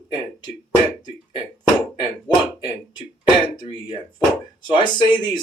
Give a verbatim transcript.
and two, and three, and four, and one, and two, and three, and four. So I say these